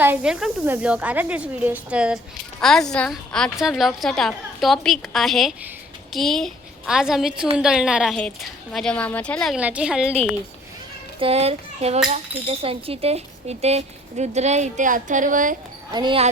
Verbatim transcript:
Guys welcome to my blog आराध्य's videos. तर आज ना आजचा ब्लॉगचा टॉप टॉपिक आहे की आज आम्ही चून दळणार आहेत. माझ्या मामाच्या लग्नाची हल्दी. तर हे बघा, इथे संचित आहे, इथे रुद्र, इथे अथर्व आणि